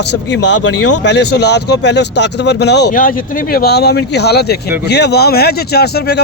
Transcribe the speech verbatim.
सबकी माँ बनी हो, पहले इस औलाद को पहले उस ताकतवर बनाओ। यहाँ जितनी भी अवाम हम इनकी हालत देखें, ये अवाम है जो चार सौ रुपए का